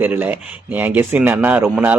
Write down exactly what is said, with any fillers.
தெரியல. என் கெஸ் என்னன்னா ரொம்ப நாள்